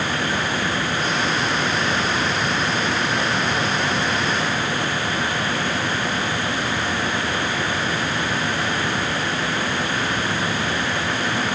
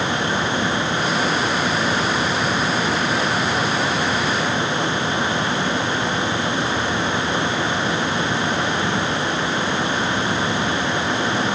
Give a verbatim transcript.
(no speech)